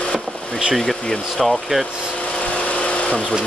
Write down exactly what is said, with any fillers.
Make sure you get the install kits. Comes with